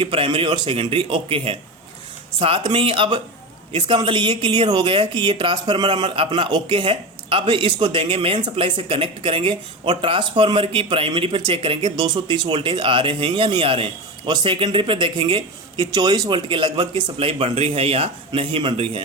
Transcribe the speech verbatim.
Primary और secondary okay है। साथ में ही अब इसका मतलब ये क्लियर हो गया कि ये ट्रांसफार्मर अपना ओके है। अब इसको देंगे मेन सप्लाई से कनेक्ट करेंगे और ट्रांसफार्मर की प्राइमरी पर चेक करेंगे दो सौ तीस वोल्टेज आ रहे हैं या नहीं आ रहे हैं, और सेकेंडरी पे देखेंगे कि चौबीस वोल्ट के लगभग की सप्लाई बन रही है या नहीं बन रही है।